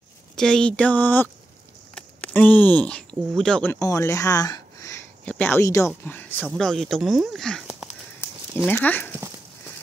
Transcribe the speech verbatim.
เจออีดอกนี่อู้ดอกอ่อนๆเลยค่ะเดี๋ยวไปเอาอีกดอกสองดอกอยู่ตรงนู้นค่ะเห็นไหมคะ